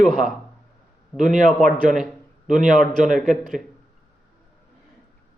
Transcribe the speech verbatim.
ইউহা দুনিয়া উপার্জনে দুনিয়া অর্জনের ক্ষেত্রে।